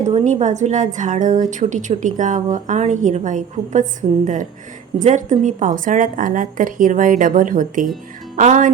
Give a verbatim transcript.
दोन्ही बाजूला झाडं, छोटी छोटी गावं आणि हिरवाई खूपच सुंदर. जर तुम्ही पावसाळ्यात आलात तर हिरवाई डबल होते आणि